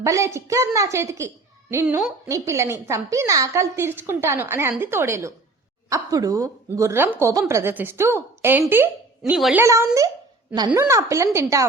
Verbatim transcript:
భలే చిక్కారు నా చేతికి, నిన్ను నీ పిల్లని చంపి నా ఆకలి తీర్చుకుంటాను అని అంది తోడేలు. అప్పుడు గుర్రం కోపం ప్రదర్శిస్తూ, ఏంటి నీ ఒళ్ళెలా ఉంది? నన్ను నా పిల్లని తింటావా?